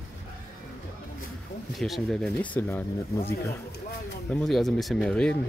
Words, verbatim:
Und hier ist schon wieder der nächste Laden mit Musiker. Da muss ich also ein bisschen mehr reden.